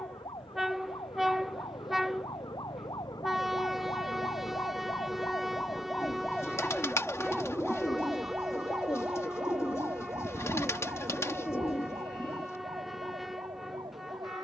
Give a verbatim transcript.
(no speech)